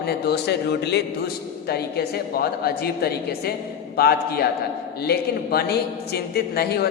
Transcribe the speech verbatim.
अपने दोस्त से रूडली दुष्ट तरीके से, बहुत अजीब तरीके से बात किया था। लेकिन बनी चिंतित नहीं होती